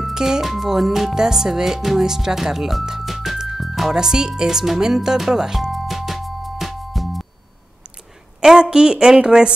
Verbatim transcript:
Qué bonita se ve nuestra Carlota. Ahora sí, es momento de probar. He aquí el resultado.